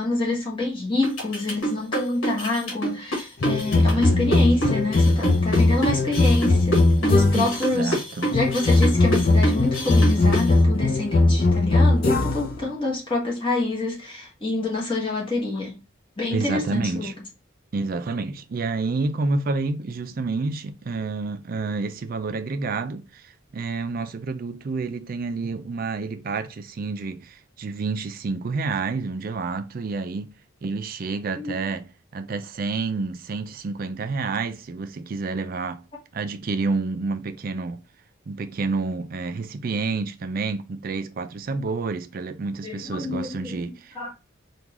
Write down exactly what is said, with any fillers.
Eles são bem ricos, eles não têm muita água. É, é uma experiência, né? Você tá, tá vivendo uma experiência. Os próprios... Exato. Já que você disse que é uma cidade muito colonizada por descendentes de italianos, eles estão voltando às próprias raízes e indo na sua gelateria. Bem interessante, Exatamente. Lucas. Exatamente. E aí, como eu falei, justamente, é, é, esse valor agregado, é, o nosso produto, ele tem ali uma, ele parte assim de, de vinte e cinco reais, um gelato, e aí ele chega até, até cem, cento e cinquenta reais, se você quiser levar, adquirir um, uma pequeno, um pequeno é, recipiente também, com três, quatro sabores, para muitas pessoas gostam de